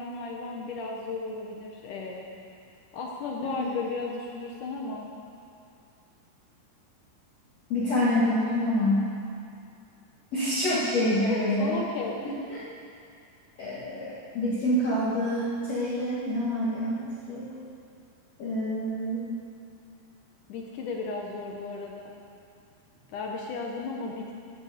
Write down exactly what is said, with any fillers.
hayvan biraz zor olabilir. Ee, aslında vardır biraz düşünürsen ama. Bir tane buldum ama. Çok şeydi. Tamam ki. Ee, bitkim kaldı. Tereyağında ne var ya? Ee, Bitki de biraz zor bu arada. Daha bir şey yazdım ama bitki.